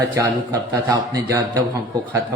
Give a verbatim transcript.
चालू करता था अपने जब जब हमको खत्म